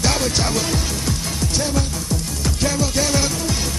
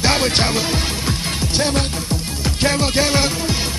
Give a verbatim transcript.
Double trouble. Come on, come on, come on.